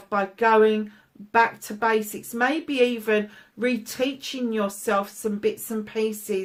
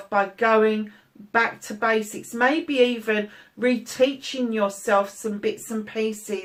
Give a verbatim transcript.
by going back to basics, maybe even reteaching yourself some bits and pieces